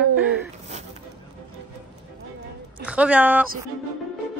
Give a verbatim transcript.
Trop bien.